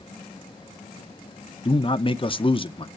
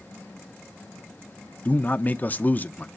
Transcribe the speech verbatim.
Do not make us lose it, my